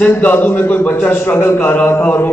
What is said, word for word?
जिस दादू में कोई बच्चा स्ट्रगल कर रहा था और वो